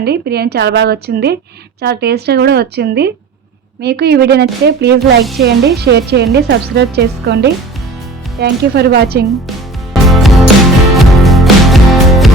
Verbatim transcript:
అండి బిర్యానీ చాలా బాగా వచ్చింది, చాలా టేస్ట్గా కూడా వచ్చింది. మీకు ఈ వీడియో నచ్చితే ప్లీజ్ లైక్ చేయండి, షేర్ చేయండి, సబ్స్క్రైబ్ చేసుకోండి. Thank you for watching.